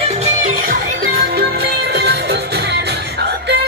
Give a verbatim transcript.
(no speech)